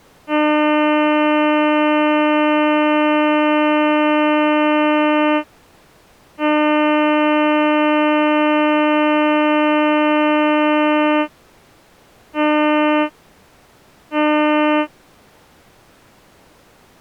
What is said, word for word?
(no speech)